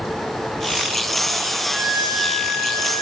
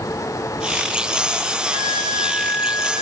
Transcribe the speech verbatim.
(no speech)